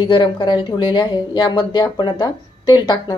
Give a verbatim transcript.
गरम करायला ठेवलेले आहे। यामध्ये आपण आता तेल टाकणार